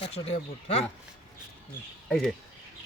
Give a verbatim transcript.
একশো টাকা ফুট। হ্যাঁ এই যে